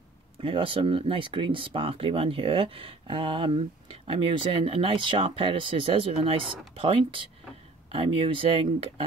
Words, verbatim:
I got some nice green sparkly one here. Um, I'm using a nice sharp pair of scissors with a nice point. I'm using